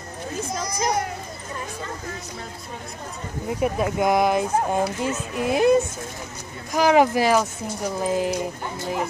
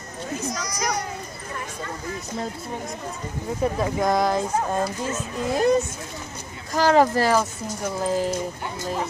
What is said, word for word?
You smell too. Can I smell? Smell, smell, smell. Look at that, guys. And this is Caravelle single lake.